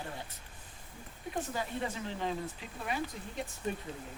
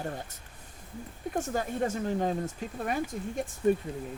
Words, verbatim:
of it. Because of that, he doesn't really know when there's people around, so he gets spooked really easy.